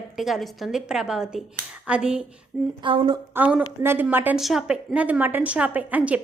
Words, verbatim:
గట్టిగా అరుస్తుంది ప్రభావతి. అది అవును అవును నాది మటన్ షాపే నాది మటన్ షాపే అని చెప్పి